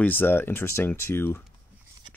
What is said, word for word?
always uh, interesting to